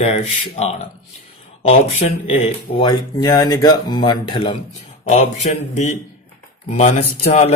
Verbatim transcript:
Dash ആണ്. Option A വൈജ്ഞാനിക മണ്ഡലം, ഓപ്ഷൻ ബി മനഃശാല